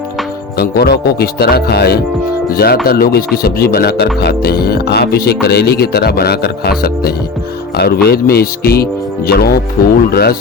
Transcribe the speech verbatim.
कंकोड़ा को किस तरह खाएं? ज़्यादातर लोग इसकी सब्जी बनाकर खाते हैं। आप इसे करेले की तरह बनाकर खा सकते हैं। आयुर्वेद में इसकी जड़ों, फूल, रस